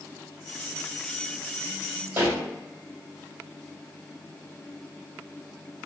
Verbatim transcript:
(no speech)